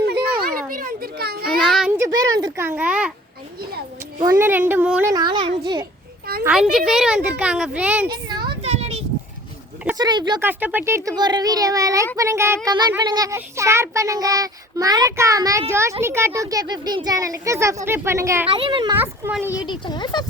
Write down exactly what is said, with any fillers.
நான் அஞ்சு பேர் வந்திருக்காங்க. ஒன்று ரெண்டு மூணு நாலு அஞ்சு அஞ்சு பேர் வந்திருக்காங்க ஃப்ரெண்ட்ஸ். இவ்வளோ கஷ்டப்பட்டு எடுத்து போடுற வீடியோவை லைக் பண்ணுங்க, கமெண்ட் பண்ணுங்க, ஷேர் பண்ணுங்க. மறக்காம ஜோஷ்னிகா டூ கே ஃபிஃப்டீன் சேனலுக்கு சப்ஸ்கிரைப் பண்ணுங்க. அதே மாதிரி மாஸ்க் மார்னிங் யூடியூப் சேனல்